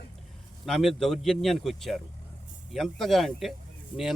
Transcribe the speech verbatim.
నా మీద దౌర్జన్యానికి వచ్చారు. ఎంతగా అంటే